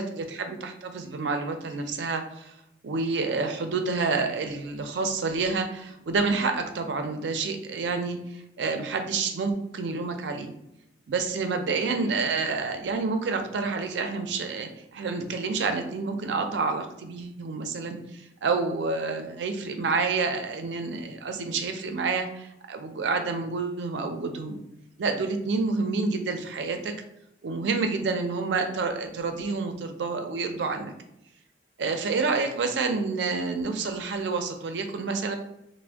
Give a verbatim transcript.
بتحب تحتفظ بمعلوماتها لنفسها وحدودها الخاصة ليها، وده من حقك طبعًا، وده شيء يعني آآ ما حدش ممكن يلومك عليه. بس مبدئيًا آآ يعني ممكن أقترح عليك إحنا مش إحنا ما بنتكلمش عن الدين، ممكن أقطع علاقتي بيهم مثلًا أو آه، هيفرق معايا إن إن قصدي مش هيفرق معايا وج عدم وجودهم أو وجودهم، لأ دول اتنين مهمين جدًا في حياتك، ومهم جدًا إن هُم ت تراضيهم وترضى ويرضوا عنك. آآ فإيه رأيك مثلًا نوصل لحل وسط، وليكن مثلًا